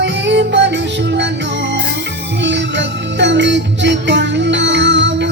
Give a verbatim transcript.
మనుషులను నీ రక్తమిచ్చి కొన్నావు.